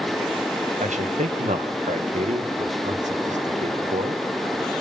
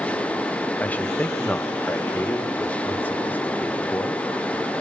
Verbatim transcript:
I should think not, cried Peter, responsive to Skipper's report.